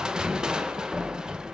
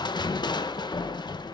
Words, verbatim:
(no speech)